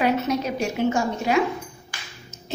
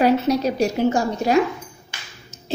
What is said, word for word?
Front neck எப்படி இருக்குன்னு காமிக்கிறேன்.